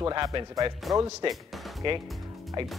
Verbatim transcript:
What happens if I throw the stick, okay? I